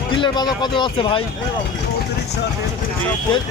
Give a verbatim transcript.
কিলের বাজার কত যাচ্ছে ভাই?